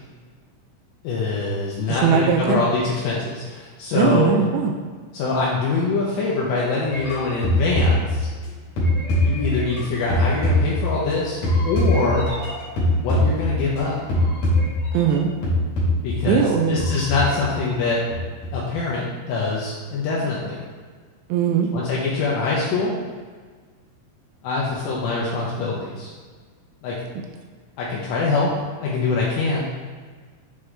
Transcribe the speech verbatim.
is not going to cover all these expenses. So, no, no, no. so I'm doing you a favor by letting you know in advance. You either need to figure out how you're going to pay for all this or what you're going to give up. Mm-hmm. Because yeah. this is not something that a parent does indefinitely. Mm-hmm. Once I get you out of high school, I fulfill my responsibilities. Like, I can try to help, I can do what I can,